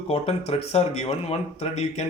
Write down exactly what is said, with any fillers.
cotton threads are given. One thread you can